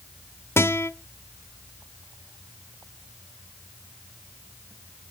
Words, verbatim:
(no speech)